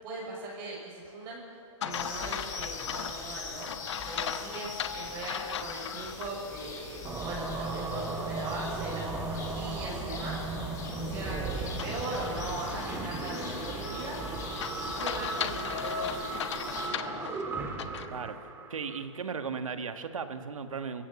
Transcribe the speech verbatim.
Puede pasar que, que se fundan eh, normal, ¿no? Eh, sí es, es real que con el tiempo, eh, bueno, de la base, de las tecnologías y demás, funciona peor o no hay una gran tecnología. Claro. ¿Qué, ¿Y qué me recomendarías? Yo estaba pensando en comprarme un